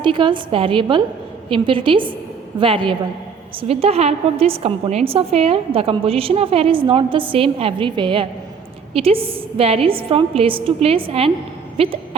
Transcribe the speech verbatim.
particles variable, impurities variable. So with the help of these components of air, the composition of air is not the same everywhere. It is varies from place to place and with